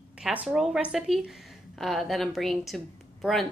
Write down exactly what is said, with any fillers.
casserole recipe uh, that I'm bringing to brunch